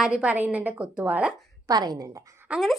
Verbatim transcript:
ആര് പറയുന്നുണ്ട്? കുത്തുവാള പറയുന്നുണ്ട്. അങ്ങനെ